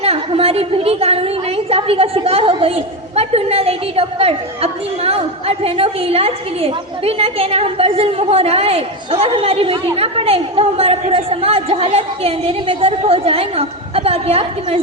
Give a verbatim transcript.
ना हमारी पीढ़ी कानूनी नाइंसाफी का शिकार हो गई। बट उन्ना लेडी डॉक्टर अपनी माँ और बहनों के इलाज के लिए बिना कहना हम पर जुल्म हो रहा है। अगर हमारी बेटी ना पढ़े तो हमारा पूरा समाज जहालत के अंधेरे में गर्क हो जाएगा। अब आगे आपकी मर्जी।